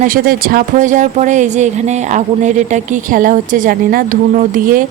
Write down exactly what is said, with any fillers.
সাথে ঝাঁপ হয়ে যাওয়ার পরে এই যে এখানে আগুনের এটা কি খেলা হচ্ছে জানি না, ধুনো দিয়ে